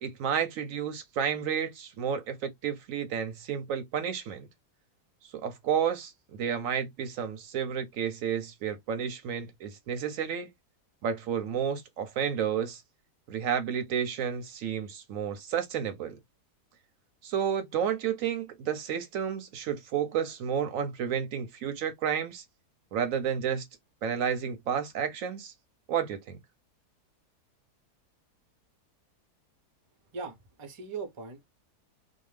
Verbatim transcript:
It might reduce crime rates more effectively than simple punishment. So, of course, there might be some severe cases where punishment is necessary, but for most offenders, rehabilitation seems more sustainable. So, don't you think the systems should focus more on preventing future crimes rather than just penalizing past actions? What do you think? Yeah, I see your point.